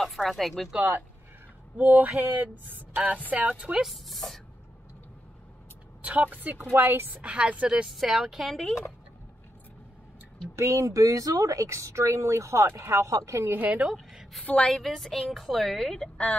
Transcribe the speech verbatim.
For our thing, we've got Warheads, uh, sour twists, Toxic Waste hazardous sour candy, Bean Boozled extremely hot. How hot can you handle? Flavors include um,